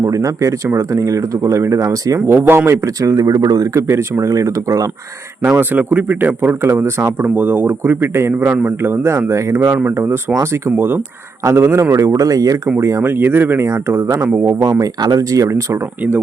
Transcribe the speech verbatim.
அப்படின்னா பேரிச்சம்பழத்தை நீங்கள் எடுத்துக்கொள்ள வேண்டியது அவசியம். ஒவ்வாமை பிரச்சனையிலிருந்து விடுபடுவதற்கு பேரிச்சம்பழங்களை எடுத்துக்கொள்ளலாம். நம்ம சில குறிப்பிட்ட பொருட்களை வந்து சாப்பிடும்போதோ ஒரு குறிப்பிட்ட என்விரான்மெண்ட்டில் வந்து அந்த என்விரான்மெண்ட்டை வந்து சுவாசிக்கும் போதும் அது வந்து நம்மளுடைய உடலை ஏற்க முடியாமல் எதிர்வினை ஆற்றுவது தான் நம்ம ஒவ்வாமை, அலர்ஜி அப்படின்னு சொல்கிறோம். இந்த